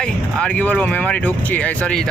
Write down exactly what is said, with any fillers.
আর কি বলবো, মেমারি ঢুকছি, এই সরি